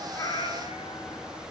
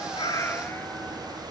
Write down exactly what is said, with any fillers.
(no speech)